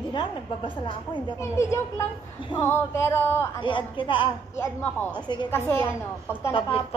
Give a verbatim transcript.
Hindi na, nagbabasa lang ako, hindi ako Hindi, na... joke lang. Oo, pero ano... I-add kita ah. I-add mo ako. Oh, sige, kasi ano, pagka naka...